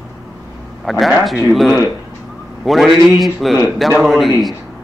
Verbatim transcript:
I got, I got you. you. Look. One of these. Look. Down one of these.